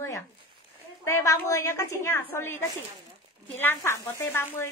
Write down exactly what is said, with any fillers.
à? T ba mươi nhá các chị nhá, Soli các chị. Chị Lan Phạm có T ba mươi